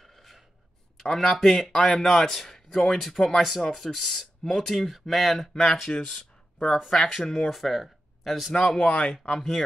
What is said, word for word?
I'm not being, I am not going to put myself through multi-man matches for our faction warfare. That is not why I'm here.